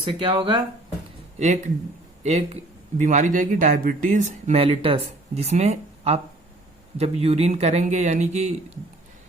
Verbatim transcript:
इससे क्या होगा, एक एक बीमारी जाएगी डायबिटीज मेलिटस, जिसमें आप जब यूरिन करेंगे यानी कि